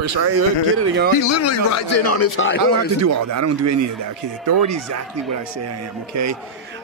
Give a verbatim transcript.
Right? Get it, you know? He literally rides in on his high horse. I don't have to do all that. I don't do any of that, okay? Authority is exactly what I say I am, okay?